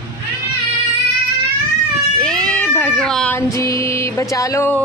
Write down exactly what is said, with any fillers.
ए भगवान जी बचा लो।